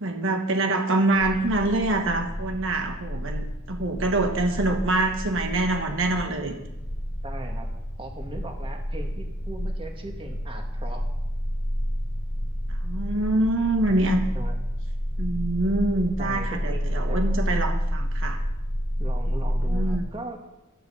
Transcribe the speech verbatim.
เหมือนแบบเป็นระดับตำนานทั้งนั้นเลยอะแต่ละคนอะโอ้โหมันโอ้โหกระโดดกันสนุกมากใช่ไหมแน่นอนแน่นอนเลยใช่ครับอ๋อผมนึกออกแล้วเพลงที่พูดเมื่อกี้ชื่อเพลงอาร์ตเพราะอืมมันมีอันครับอืมได้ใช่ค่ะเดี๋ยวเป็นเพลงเดี๋ยวอ้นจะไปลองฟังค่ะลองลองดูอืมครับก็